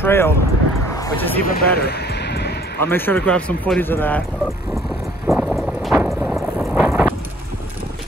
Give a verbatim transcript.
trail, which is even better. I'll make sure to grab some footage of that.